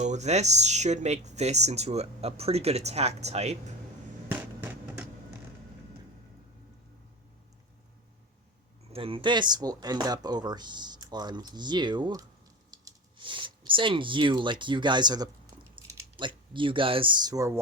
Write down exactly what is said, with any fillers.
So this should make this into a, a pretty good attack type. Then this will end up over on you. I'm saying you like you guys are the... Like you guys who are